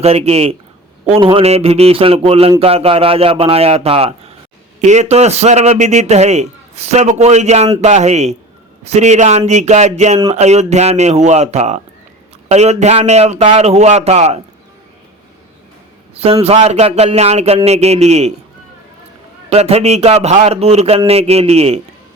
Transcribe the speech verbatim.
करके उन्होंने विभीषण को लंका का राजा बनाया था। ये तो सर्वविदित है, सब कोई जानता है। श्री राम जी का जन्म अयोध्या में हुआ था, अयोध्या में अवतार हुआ था संसार का कल्याण करने के लिए, पृथ्वी का भार दूर करने के लिए।